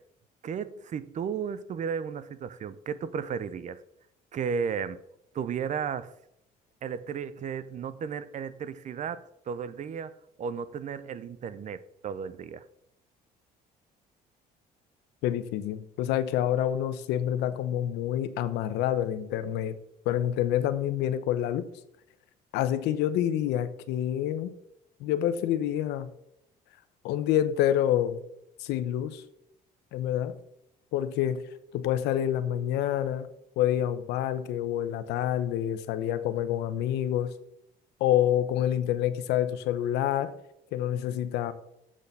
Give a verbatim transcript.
¿Qué, si tú estuvieras en una situación, qué tú preferirías? ¿Que tuvieras electri- que no tener electricidad todo el día o no tener el internet todo el día? Qué difícil. Tú sabes que ahora uno siempre está como muy amarrado al internet, pero el internet también viene con la luz. Así que yo diría que yo preferiría un día entero sin luz, en verdad, porque tú puedes salir en la mañana, puedes ir a un parque o en la tarde, salir a comer con amigos o con el internet quizá de tu celular, que no necesita